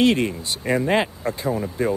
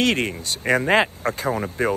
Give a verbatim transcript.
meetings and that accountability.